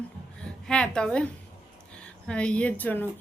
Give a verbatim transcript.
হ্যাঁ তবে ইয়ের জন্য